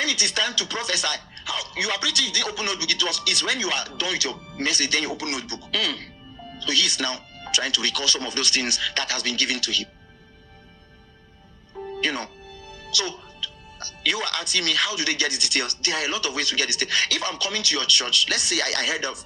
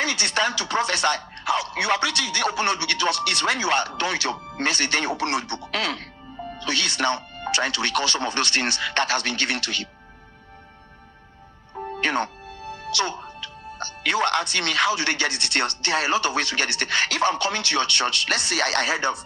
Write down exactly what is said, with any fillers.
When it is time to prophesy, how you are preaching, you didn't open notebook. It was it's when you are done with your message, then you open notebook. Mm. So he is now trying to recall some of those things that has been given to him. You know. So you are asking me, how do they get these details? There are a lot of ways to get these details. If I'm coming to your church, let's say I, I heard of